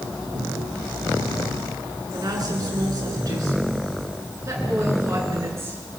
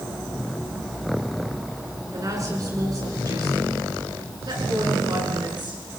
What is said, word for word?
There are some small sausages. That boil in five minutes.